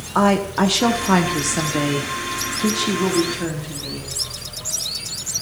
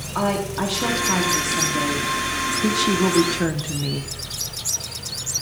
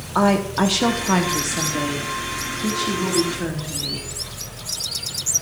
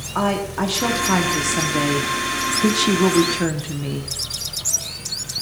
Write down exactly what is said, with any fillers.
I, I shall find her someday, since she will return to me.